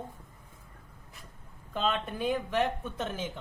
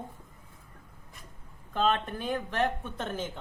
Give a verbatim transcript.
काटने व कुतरने का।